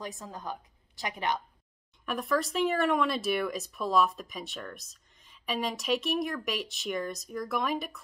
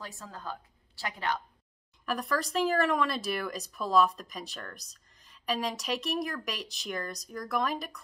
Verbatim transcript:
place on the hook. Check it out. Now the first thing you're going to want to do is pull off the pinchers. And then taking your bait shears, you're going to